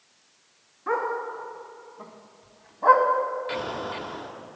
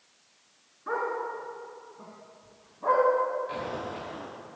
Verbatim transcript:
(no speech)